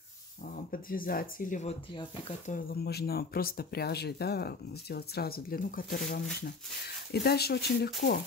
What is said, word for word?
подвязать. Или вот я приготовила, можно просто пряжей, да, сделать сразу длину, которую вам нужна. И дальше очень легко.